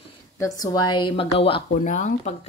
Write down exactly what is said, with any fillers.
That's why magawa ako ng pagka